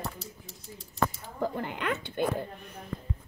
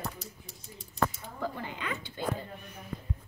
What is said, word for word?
But when I activate it,